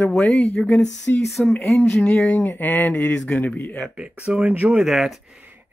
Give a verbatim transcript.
The way you're going to see some engineering and it is going to be epic. So enjoy that.